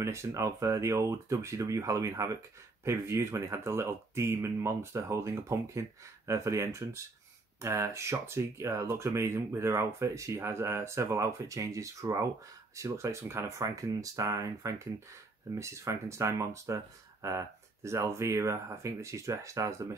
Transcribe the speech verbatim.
reminiscent of uh, the old W C W Halloween Havoc pay-per-views when they had the little demon monster holding a pumpkin uh, for the entrance. Uh, Shotzi uh, looks amazing with her outfit. She has uh, several outfit changes throughout. She looks like some kind of Frankenstein, Franken, Missus Frankenstein monster. Uh, there's Elvira. I think that she's dressed as the